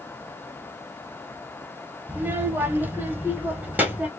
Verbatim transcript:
No one, because we got